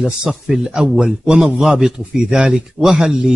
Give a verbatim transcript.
للصف الأول، وما الضابط في ذلك؟ وهل